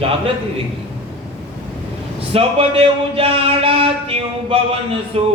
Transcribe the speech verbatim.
जागृती वेगळी. सब देव जाळा तीव भवन सो